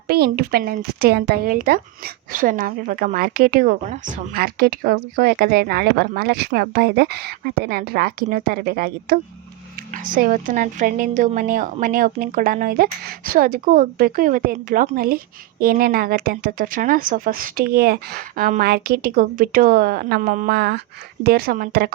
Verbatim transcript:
Happy independence day ಅಂತ ಹೇಳ್ತಾ, so ನಾವಿವಾಗ ಮಾರ್ಕೆಟಿಗೆ ಹೋಗೋಣ. ಸೊ ಮಾರ್ಕೆಟ್ಗೆ ಹೋಗಬೇಕು, ಯಾಕಂದರೆ ನಾಳೆ ವರಮಹಾಲಕ್ಷ್ಮಿ ಹಬ್ಬ ಇದೆ, ಮತ್ತು ನಾನು ರಾಖಿನೂ ತರಬೇಕಾಗಿತ್ತು. ಸೊ ಇವತ್ತು ನನ್ನ ಫ್ರೆಂಡಿಂದು ಮನೆ ಮನೆ ಓಪ್ನಿಂಗ್ ಕೂಡ ಇದೆ, ಸೊ ಅದಕ್ಕೂ ಹೋಗಬೇಕು. ಇವತ್ತೇನು ಬ್ಲಾಗ್ನಲ್ಲಿ ಏನೇನಾಗುತ್ತೆ ಅಂತ ತೋರಿಸೋಣ. ಸೊ ಫಸ್ಟಿಗೆ ಮಾರ್ಕೆಟಿಗೆ ಹೋಗ್ಬಿಟ್ಟು ನಮ್ಮಮ್ಮ ದೇವ್ರ ಸಾಮಾನು ತರಕ್ಕೆ